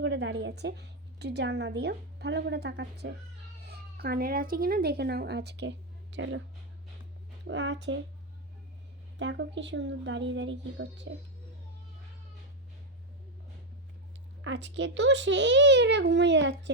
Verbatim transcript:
করে দাঁড়িয়ে আছে, একটু জানলা দিও, ভালো করে তাকাচ্ছে। কানের আছে কিনা দেখে নাও আজকে। চলো, ও আছে, দেখো কি সুন্দর দাঁড়িয়ে দাঁড়িয়ে কি করছে। আজকে তো সেই ঘুমিয়ে যাচ্ছে।